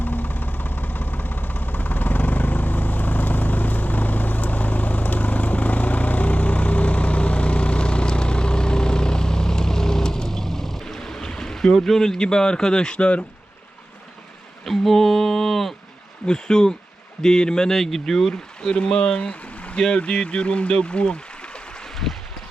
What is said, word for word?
Gördüğünüz gibi arkadaşlar, bu bu su değirmene gidiyor. Irmağın geldiği durumda bu.